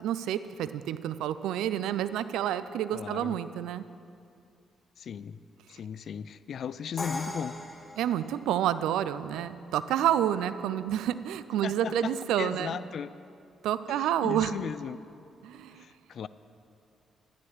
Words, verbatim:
Não sei, porque faz muito tempo que eu não falo com ele, né, mas naquela época ele gostava Claro. muito, né. Sim, sim, sim. E Raul Seixas é muito bom. É muito bom, adoro, né. Toca Raul, né, como como diz a tradição, né. Exato. Toca Raul. Isso mesmo. Cla